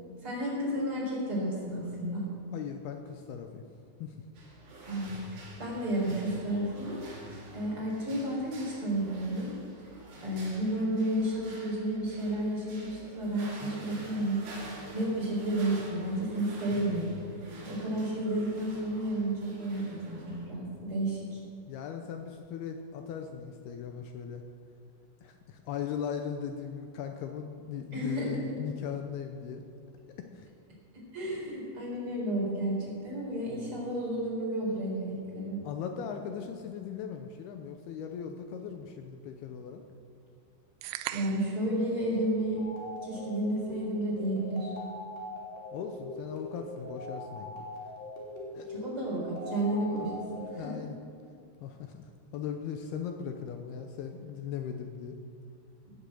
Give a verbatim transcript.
Sen hem kız hem erkek tarafısın aslında. Hayır, ben kız tarafıyım. Ben de yarı kız tarafıyım. E, erkeği zaten hiç tanımıyorum. E, Bunlar böyle yaşamıştım, bir şeyler yaşamıştık ve ben konuşmaktan net bir şekilde değiştim. Bence seni sevmiyorum. O kadar şey dedikten sonra yanımda çok öyle biraz değişik. Yani sen bir story atarsın Instagram'a şöyle ayrıl ayrıl dediğim kankamın nikahındayım diye. Aynen öyle oldu gerçekten ama ya inşallah uzun ömürlü olur evliliklerim. Allah'tan arkadaşın seni dinlememiş İrem, yoksa yarı yolda kalır mı şimdi bekar olarak? Yani şöyle yerimi keşke dinleseydim de diyebilir. Olsun, sen avukatsın, boşarsın evde. O da avukat, kendini boşasın. Aynen. Olabilir, sana bırakır ama ya sen dinlemedin diye.